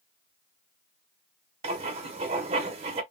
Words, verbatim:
(no speech)